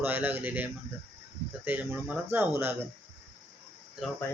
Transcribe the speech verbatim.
उडायला लागलेली आहे म्हणलं, तर त्याच्यामुळं मला जावं लागेल. तर